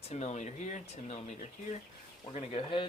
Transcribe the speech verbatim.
ten millimeter here, ten millimeter here. We're going to go ahead